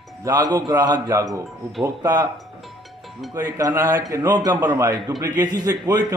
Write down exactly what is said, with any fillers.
जागो ग्राहक जागो। उपभोक्ता उनको ये कहना है कि नो कंप्रोमाइज, डुप्लीकेसी से कोई